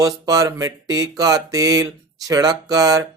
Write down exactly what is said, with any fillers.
उस पर मिट्टी का तेल छिड़क कर